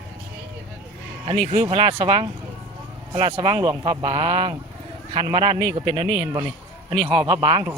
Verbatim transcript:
อันนี้คือพระราชวังพระราชวังหลวงพระบางหันมาด้านนี้ก็เป็นอันนี้เห็นบ่นี่อันนี้หอพระบางทุก